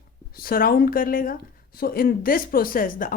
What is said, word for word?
surround कर लेगा. So in this process the